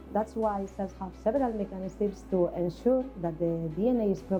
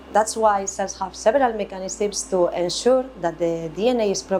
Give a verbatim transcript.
That's why cells have several mechanisms to ensure that the D N A is properly